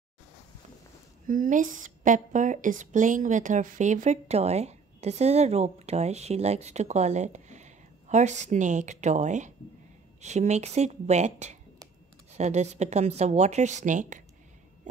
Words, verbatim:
Miss Pepper is playing with her favorite toy. This is a rope toy. She likes to call it her snake toy. She makes it wet, so this becomes a water snake.